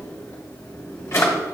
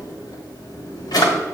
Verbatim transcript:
(no speech)